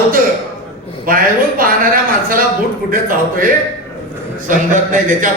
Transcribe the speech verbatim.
बाहेरून पाहणाऱ्या माणसाला बूट कुठे चावतोय समजत नाही. त्याच्या